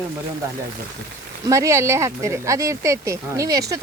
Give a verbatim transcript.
ಮರಿ ಅಲ್ಲೇ ಹಾಕ್ತೀರಿ, ಅದು ಇರ್ತೈತಿ. ನೀವು ಎಷ್ಟು